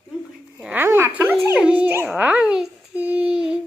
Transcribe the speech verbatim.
মিষ্টি মিষ্টি